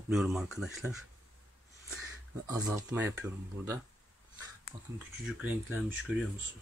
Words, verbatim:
topluyorum arkadaşlar. Ve azaltma yapıyorum burada. Bakın küçücük renklenmiş, görüyor musunuz?